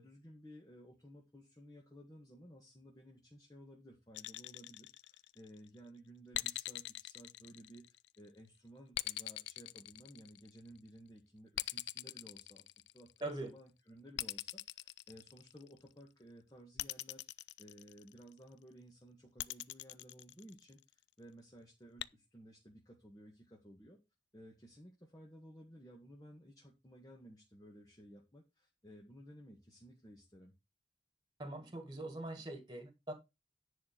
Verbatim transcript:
Düzgün bir, eee, oturma pozisyonunu yakaladığım zaman aslında benim için şey olabilir, faydalı olabilir. Eee, yani günde bir saat, iki saat böyle bir, eee, enstrümanla şey yapabilmem, yani gecenin birinde, ikinde, üçüncüsünde bile olsa, hatta hatta Tabii. sabahın köründe bile olsa, eee, sonuçta bu otopark, eee, tarzı yerler, eee, biraz daha böyle insanın çok az olduğu yerler olduğu için ve mesela işte ö üstünde işte bir kat oluyor, iki kat oluyor. Eee, kesinlikle faydalı olabilir. Ya, bunu ben hiç aklıma gelmemişti böyle bir şey yapmak. Eee, bunu denemeyi kesinlikle isterim. Tamam, çok güzel. O zaman şey, eee,